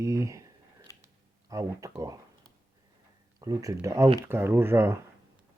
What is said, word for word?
I autko. Kluczyk do autka, róża.